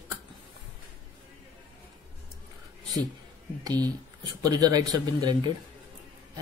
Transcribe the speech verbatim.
See, the super user rights have been granted